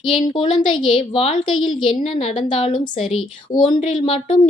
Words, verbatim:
என் குழந்தையே, வாழ்க்கையில் என்ன நடந்தாலும் சரி, ஒன்றில் மட்டும்